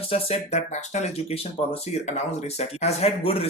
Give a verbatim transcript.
Minister said that national education policy announced recently has had good